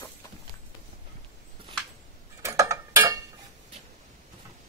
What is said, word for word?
(no speech)